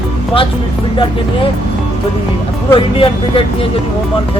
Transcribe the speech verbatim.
পাঁচ মিডফিল্ডারকে নিয়ে যদি পুরো ইন্ডিয়ান ক্রিকেট নিয়ে যদি মোহাম্মদ